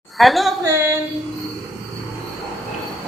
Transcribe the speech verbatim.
hello friend,